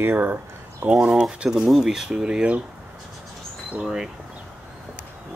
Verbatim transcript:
or going off to the movie studio for a